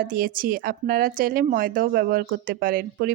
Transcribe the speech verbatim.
দিয়েছি। আপনারা চাইলে ময়দাও ব্যবহার করতে পারেন।